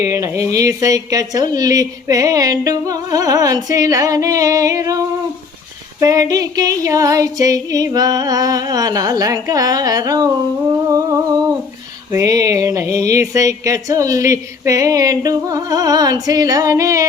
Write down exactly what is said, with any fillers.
வீணை இசைக்க சொல்லி வேண்டுவான் சில நேரம் வேடிக்கையாய் செய்வான் அலங்காரம். வீணை இசைக்க சொல்லி வேண்டுவான் சில நேரம்